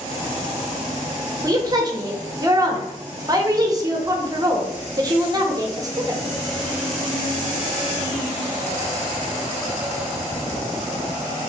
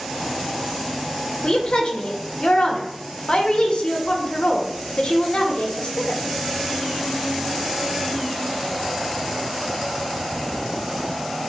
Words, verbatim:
Will you pledge me, Your Honor, if I release you upon parole, that you will navigate the Stiller?